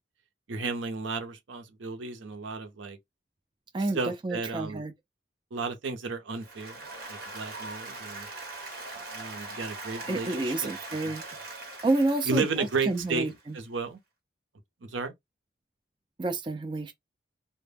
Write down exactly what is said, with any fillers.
You're handling a lot of responsibilities and a lot of, like, I am stuff definitely a that, um tryhard. a lot of things that are unfair as a black male, and, um, you got a great It really relationship, isn't and fair. Oh, and you also live in a rest great in state helation. as well. I'm I'm sorry? Rest in helation.